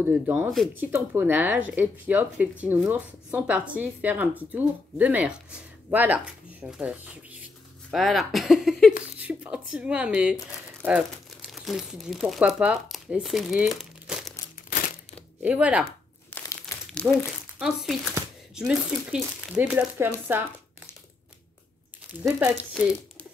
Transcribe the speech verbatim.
dedans, des petits tamponnages. Et puis hop, les petits nounours sont partis faire un petit tour de mer. Voilà. Je, voilà. Je suis partie loin, mais euh, je me suis dit pourquoi pas essayer. Et voilà. Donc, ensuite, je me suis pris des blocs comme ça de papier.